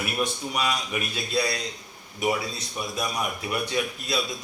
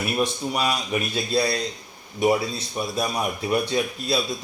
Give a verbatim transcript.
ઘણી વસ્તુમાં ઘણી જગ્યાએ દોડની સ્પર્ધામાં અડધે વચ્ચે અટકી જાવ તો